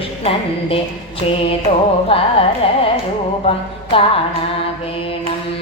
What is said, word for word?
കൃഷ്ണന്റെ ചേതോഹര രൂപം കാണാകേണം.